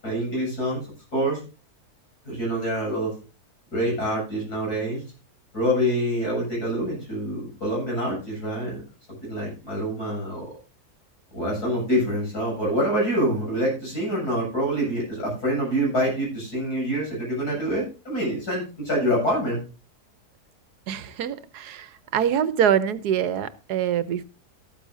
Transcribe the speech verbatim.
uh, English songs, of course, because you know there are a lot of great artists nowadays. Probably I will take a look into Colombian artists, right? Something like Maluma or well, some of different stuff. But what about you? Would you like to sing or not? Probably if a friend of you invite you to sing New Year's, are you gonna do it? I mean, it's in- inside your apartment. I have done it, yeah, uh,